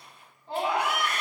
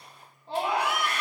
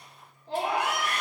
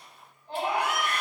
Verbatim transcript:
(no speech)